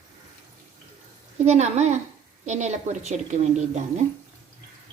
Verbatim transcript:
இதை நாம் எண்ணெயில் பொரிச்சு எடுக்க வேண்டியது தாங்க.